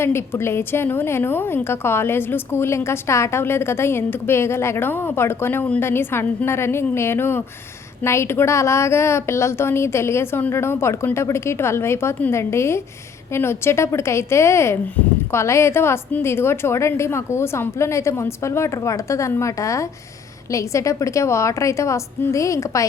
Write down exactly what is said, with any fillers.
అండి ఇప్పుడు లేచాను నేను. ఇంకా కాలేజ్లు స్కూల్ ఇంకా స్టార్ట్ అవ్వలేదు కదా, ఎందుకు బేగా లెగడం, పడుకొనే ఉండని అంటున్నారని నేను నైట్ కూడా అలాగా పిల్లలతోని తెలుగేసి ఉండడం, పడుకునేటప్పటికి ట్వెల్వ్ అయిపోతుందండి. నేను వచ్చేటప్పటికైతే కొలాయి అయితే వస్తుంది. ఇది కూడా చూడండి, మాకు సంపులోనైతే మున్సిపల్ వాటర్ పడుతుంది అనమాట. లెగిసేటప్పటికే వాటర్ అయితే వస్తుంది. ఇంకా పై